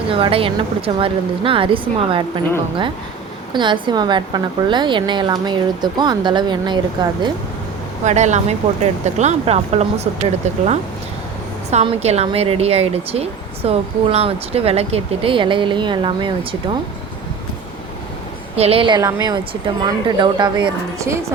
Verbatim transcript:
கொஞ்சம் வடை எண்ணெய் பிடிச்ச மாதிரி இருந்துச்சுன்னா அரிசி மாவு ஆட் பண்ணிக்கோங்க. கொஞ்சம் அரிசி மாவு ஆட் பண்ணக்குள்ளே எண்ணெய் எல்லாமே இழுத்துக்கும், அந்தளவு எண்ணெய் இருக்காது. வடை எல்லாமே போட்டு எடுத்துக்கலாம். அப்புறம் அப்பளமும் சுட்டு எடுத்துக்கலாம். சாமிக்கு எல்லாமே ரெடி ஆகிடுச்சு. ஸோ பூலாம் வச்சுட்டு விளக்கேற்றிட்டு இலையிலையும் எல்லாமே வச்சுட்டோம். இலையில எல்லாமே வச்சுட்டோமான்ட்டு டவுட்டாகவே இருந்துச்சு. ஸோ